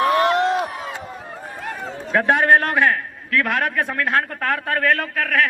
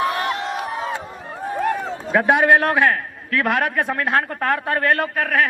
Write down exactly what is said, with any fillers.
गद्दार वे लोग हैं कि भारत के संविधान को तार तार वे लोग कर रहे हैं।